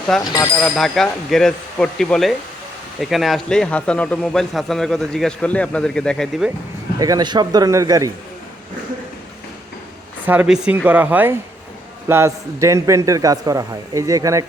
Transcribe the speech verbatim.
ভাটারা Dhaka garage পট্টি বলে। এখানে আসলেই হাসান অটোমোবাইলস, হাসানের কথা জিজ্ঞাসা করলে আপনাদেরকে দেখাই দিবে। এখানে সব ধরনের গাড়ি সার্ভিসিং করা হয়, প্লাস ডেন্ট পেন্টের কাজ করা হয়। এই যে এখানে